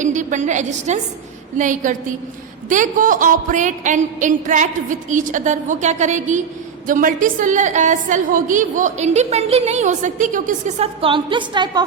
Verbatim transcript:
Independent existence नहीं करती। दे को operate and interact with each other, वो क्या करेगी, जो मल्टी सेलर सेल होगी वो इंडिपेंडेंटली नहीं हो सकती क्योंकि उसके साथ कॉम्प्लेक्स टाइप ऑफ